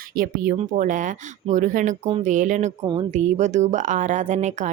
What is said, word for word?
எப்பயும் போல முருகனுக்கும் வேலனுக்கும் தீப தூப ஆராதனை காட்டி